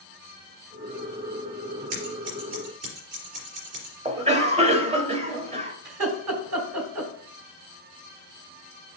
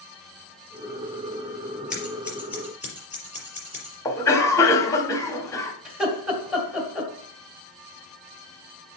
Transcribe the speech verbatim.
(no speech)